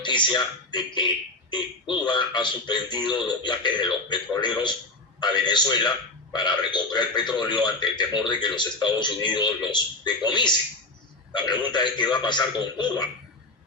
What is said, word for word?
noticia de que eh, Cuba ha suspendido los viajes de los petroleros a Venezuela para recoger petróleo ante el temor de que los Estados Unidos los decomisen. La pregunta es qué va a pasar con Cuba.